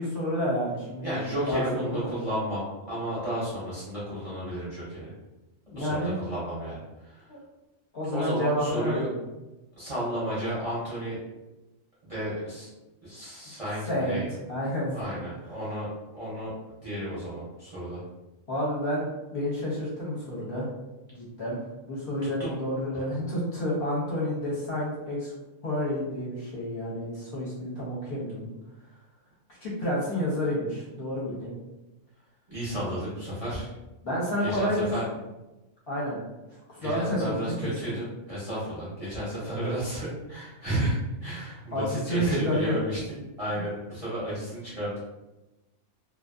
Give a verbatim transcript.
Bir soru da yani şimdi Yani Joker'i bazı bunda kullanmam ama daha sonrasında kullanabilirim Joker'i. Bu soruda Yani kullanmam yani. o O zaman zaman bu cevabını soruyu alayım. sallamaca Anthony de S- Saint-Maine. Saint. Aynen. Aynen. Onu onu diyelim o zaman bu soruda. Abi ben beni şaşırttın bu soruda. Cidden. Bu soruyu da Tuttum. doğru da tuttu. Anthony de Saint-Exupéry diye bir şey yani. Soy ismini tam okuyamıyorum. Küçük Prens'in yazarıymış. Doğru bildin. İyi salladık bu sefer. Ben sana Geçen kolay bir... sefer Aynen. Kusura geçen bakma sefer biraz lafını kestim. kötüydüm. Estağfurullah. Geçen sefer biraz basit Acısını şeyleri çıkarıyor. bilememiştik. Aynen. Bu sefer acısını çıkardık.